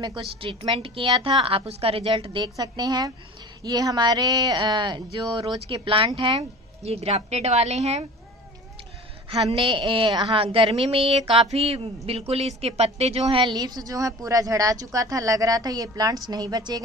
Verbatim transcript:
में कुछ ट्रीटमेंट किया था, आप उसका रिजल्ट देख सकते हैं। ये हमारे जो रोज के प्लांट हैं ये ग्राफ्टेड वाले हैं। हमने हाँ गर्मी में ये काफ़ी बिल्कुल इसके पत्ते जो हैं, लीव्स जो हैं पूरा झड़ा चुका था, लग रहा था ये प्लांट्स नहीं बचेगा।